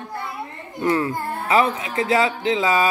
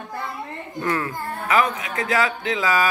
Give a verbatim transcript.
Ừ. Áo cái giá đi là